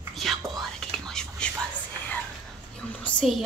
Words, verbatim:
E agora, o que, que nós vamos fazer? Eu não sei.